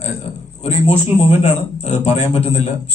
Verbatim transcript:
ഒരു emotional moment ആണ്, പറയാൻ പറ്റുന്നില്ല.